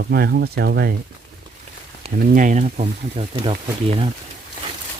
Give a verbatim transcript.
ดอกไม้ห้องก็จะเอาไว้ให้มันใหญ่นะครับผมเขาจะเอาแต่ดอกพอดีนะครับ